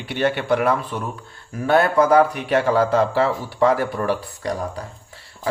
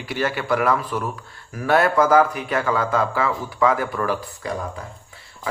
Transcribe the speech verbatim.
क्रिया के परिणाम स्वरूप नए पदार्थ ही क्या कहलाता है, आपका उत्पाद या प्रोडक्ट्स कहलाता है।